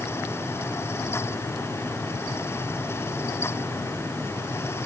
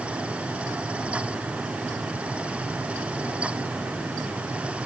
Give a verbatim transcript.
(no speech)